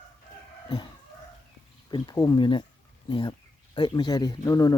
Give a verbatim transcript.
นี่เป็นพุ่มอยู่เนี่ยนี่ครับเอ้ยไม่ใช่ดิโน่นโน่น